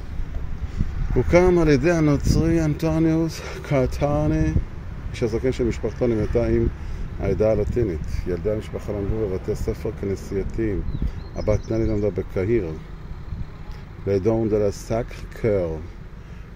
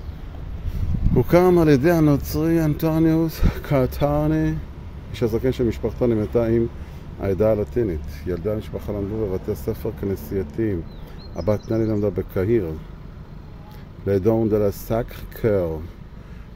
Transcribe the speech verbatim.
הוקם על ידי הנוצרי אנטוניוס קטאני, איש הזקן של משפחתו נמנתה עם העדה הלטינית. ילדי המשפחה למדו בבתי ספר כנסייתיים. הבת נלי למדה בקהיר, לדון דה לה סאקר קר.